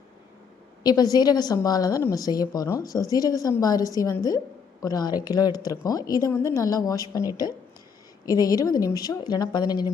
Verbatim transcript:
இப்போ சீரக சம்பாவில் தான் நம்ம செய்ய போகிறோம். ஸோ சீரக சம்பா அரிசி வந்து ஒரு அரை கிலோ எடுத்துருக்கோம். இதை வந்து நல்லா வாஷ் பண்ணிவிட்டு இதை இருபது நிமிஷம் இல்லைனா பதினஞ்சு நிமிஷம்